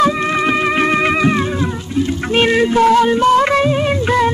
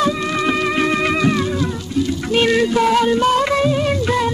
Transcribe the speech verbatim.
நின் போல்